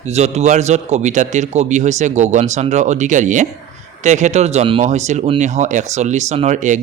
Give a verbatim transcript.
জতুৱাৰ জত কবিতাটিৰ কবি হৈছে গগন চন্দ্ৰ অধিকাৰীয়ে। তেখেতৰ জন্ম হৈছিল ঊনৈছশ একচল্লিছ চনৰ এক